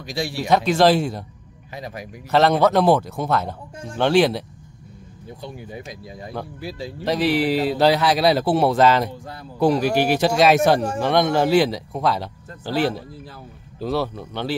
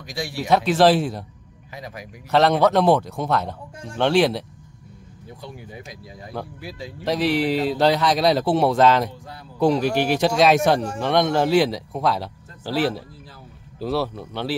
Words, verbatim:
cái dây gì bị thắt cái dây gì đó. Hay là phải khả năng vẫn là một thì không phải đâu, nó liền đấy. Nếu không thì đấy phải đấy biết đấy. Tại vì đây hai cái này là cung màu da này, cùng cái cái cái chất gai sần nó là liền đấy, không phải đâu, nó liền đấy. Đúng rồi, nó liền.